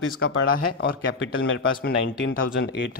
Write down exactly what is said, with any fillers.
rupees का पड़ा है और कैपिटल मेरे पास में नाइनटीन थाउजेंड एट